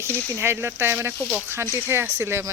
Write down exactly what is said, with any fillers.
এইখিনি পিন্ধাই দিলত তাই মানে খুব অশান্তিতহে আছিলে মানে